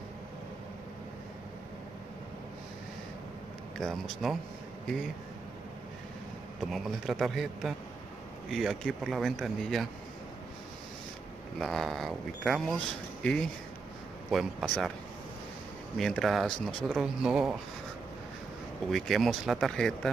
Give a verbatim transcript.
Quedamos no y tomamos nuestra tarjeta y aquí por la ventanilla la ubicamos y podemos pasar. Mientras nosotros no ubiquemos la tarjeta,